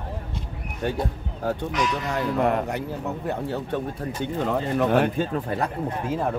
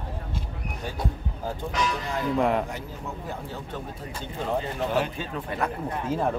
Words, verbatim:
Thấy chưa? À, chốt một chốt hai nhưng mà đánh bóng vẹo như ông trông cái thân chính của nó nên nó cần thiết nó phải lắc cái một tí nào đâu.